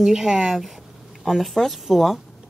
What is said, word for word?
You have on the first floor